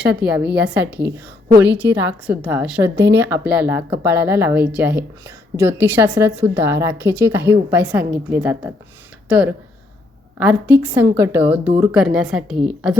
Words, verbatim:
लक्षात यावी यासाठी होळीची राखसुद्धा श्रद्धेने आपल्याला कपाळाला लावायची आहे. ज्योतिषशास्त्रात सुद्धा राखेचे काही उपाय सांगितले जातात. तर आर्थिक संकट दूर करण्यासाठी अजून